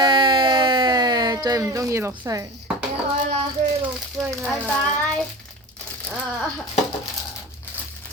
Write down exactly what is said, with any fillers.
最唔中意綠色。你開啦，中意綠色啊！拜拜。啊。